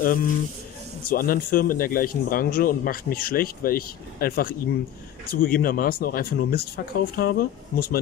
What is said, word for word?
ähm, zu anderen Firmen in der gleichen Branche und macht mich schlecht, weil ich einfach ihm zugegebenermaßen auch einfach nur Mist verkauft habe. Muss man